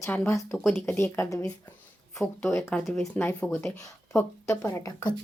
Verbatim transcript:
छान भाजतो. कधी कधी एखाद्या वेळेस फुगतो, एखाद्या वेळेस नाही फुगत आहे. फक्त पराठा कच्चा